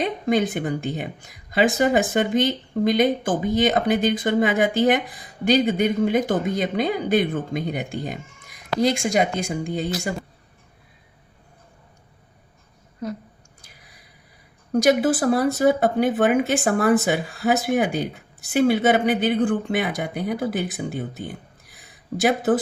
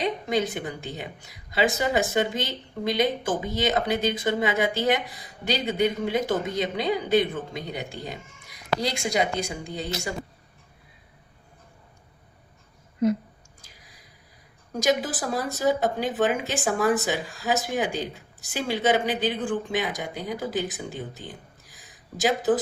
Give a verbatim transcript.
Mail से बनती है। हर्स्वर हस्वर भी मिले तो भी ये अपने दीर्घ स्वर में आ जाती है, दीर्घ दीर्घ मिले तो भी ये अपने दीर्घ रूप में ही रहती है। ये एक सजातीय संधि है। ये सब जब दो समान स्वर अपने वर्ण के समान स्वर ह्रस्व या दीर्घ से मिलकर अपने दीर्घ रूप में आ जाते हैं तो दीर्घ संधि होती है। जब दो